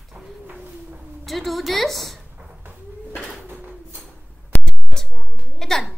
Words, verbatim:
To do this, hit done.